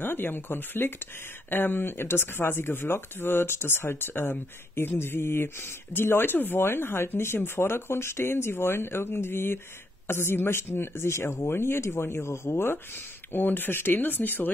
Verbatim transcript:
Ne? Die haben einen Konflikt, ähm, das quasi gevloggt wird, das halt ähm, irgendwie, die Leute wollen halt nicht im Vordergrund stehen, sie wollen irgendwie, also sie möchten sich erholen hier, die wollen ihre Ruhe und verstehen das nicht so richtig.